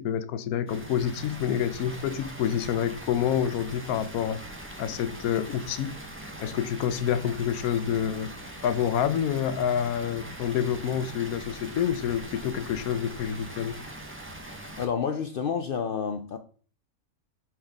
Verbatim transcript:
peuvent être considérés comme positifs ou négatifs. Toi, tu te positionnerais comment aujourd'hui par rapport à cet euh, outil? Est-ce que tu le considères comme quelque chose de favorable euh, à ton développement ou celui de la société, ou c'est plutôt quelque chose de préjudiciable? Alors moi justement, j'ai un, un